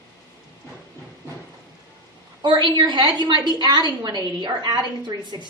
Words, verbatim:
Or in your head, you might be adding one eighty or adding three sixty.